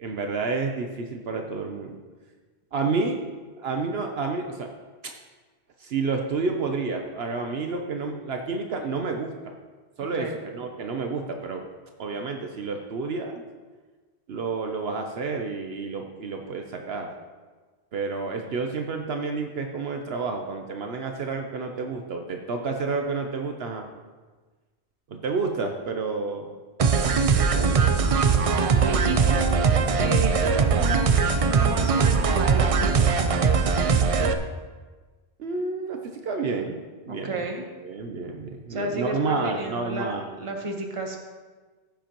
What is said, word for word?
En verdad es difícil para todo el mundo. A mí, a mí no, a mí, o sea, si lo estudio podría. A mí lo que no, la química no me gusta. Solo okay. eso, que no, que no me gusta, pero obviamente si lo estudias, lo, lo vas a hacer y, y, lo, y lo puedes sacar. Pero es, yo siempre también digo que es como el trabajo. Cuando te mandan a hacer algo que no te gusta, o te toca hacer algo que no te gusta, ajá. No te gusta, pero... Bien, bien, okay. bien, bien, bien. O sea, no, sigues no, prefiriendo no, la, no. la física